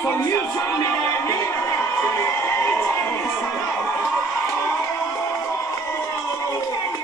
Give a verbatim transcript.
So you show me that nigga.